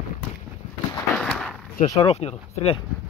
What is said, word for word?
Здесь шаров нету. Стреляй.